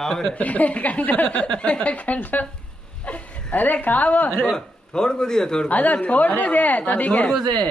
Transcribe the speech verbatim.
अरे खाओ थोड़ को दियो थोड़ को। अच्छा थोड़ को दे तो ठीक है।